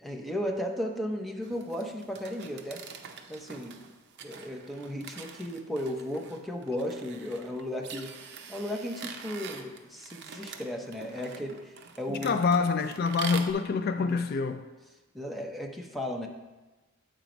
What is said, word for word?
É, eu até tô, tô no nível que eu gosto de ir pra academia, eu até, assim, eu, eu tô no ritmo que, pô, eu vou porque eu gosto, eu, é um lugar que, é um lugar que a gente, tipo, se desestressa, né, é aquele, é o... Extravasa, né? Extravasa tudo aquilo que aconteceu. É, é que falam, né,